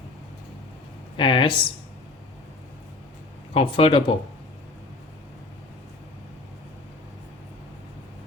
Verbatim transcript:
as comfortable